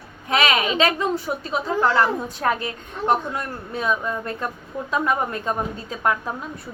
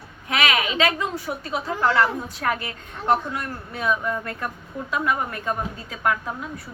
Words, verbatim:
হ্যাঁ এটা একদম সত্যি কথা, কারণ আমি হচ্ছে আগে কখনোই মেকআপ করতাম না বা মেকআপ আমি দিতে পারতাম না, আমি